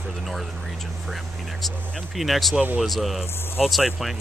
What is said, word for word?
for the northern region for M P Next Level. M P Next Level is a outside plant